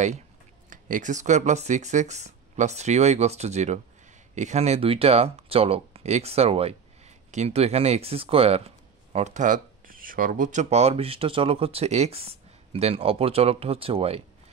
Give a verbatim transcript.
X square plus six x plus three Y equals to zero. এখানে দুইটা চলক x আর Y, কিন্তু এখানে এক্স স্কোয়ার অর্থাৎ সর্বোচ্চ পাওয়ার বিশিষ্ট চলক হচ্ছে এক্স, দেন অপর চলকটা হচ্ছে ওয়াই।